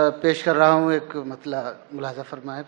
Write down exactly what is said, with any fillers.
पेश कर रहा हूँ एक मतला मुलाजा फरमाए।